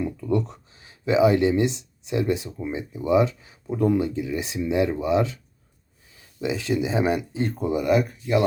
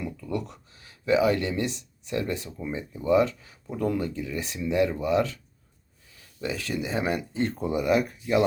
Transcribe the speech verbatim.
mutluluk ve ailemiz serbest okuma metni var. Burada onunla ilgili resimler var. Ve şimdi hemen ilk olarak yalan